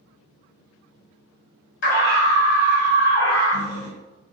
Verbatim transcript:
(no speech)